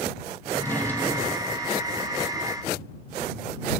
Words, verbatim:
(no speech)